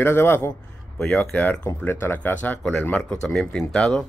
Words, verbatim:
miras debajo, pues ya va a quedar completa la casa con el marco también pintado.